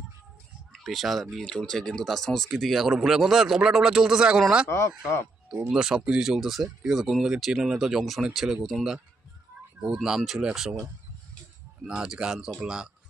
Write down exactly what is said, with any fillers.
পেশা নিয়ে চলছে, কিন্তু তার সংস্কৃতিকে এখনো ভুলে এখন তবলা টবলা চলতেছে এখনো না, তরুণদার সব কিছুই চলতেছে। ঠিক আছে, গৌতমদাকে চেনেন না তো, জংশনের ছেলে গৌতমদা, বহুত নাম ছিল একসময়, নাচ গান তবলা